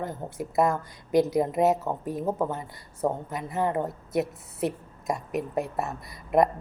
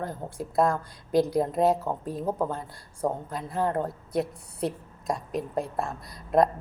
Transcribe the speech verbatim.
หนึ่งร้อยหกสิบเก้าเป็นเดือนแรกของปีงบประมาณสองพันห้าร้อยเจ็ดสิบก็เป็นไปตามระ